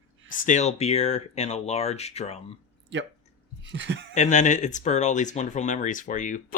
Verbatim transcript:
stale beer in a large drum. Yep. And then it, it spurred all these wonderful memories for you.